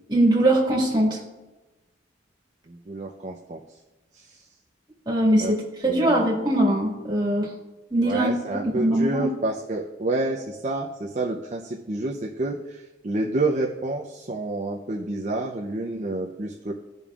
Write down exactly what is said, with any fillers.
Une douleur constante. Une douleur constante. Euh, mais c'était très dur à Ok. répondre, hein. Euh, ni Ouais, l'un c'est un peu ni dur l'autre. parce que, ouais, c'est ça, c'est ça le principe du jeu, c'est que les deux réponses sont un peu bizarres, l'une euh, plus que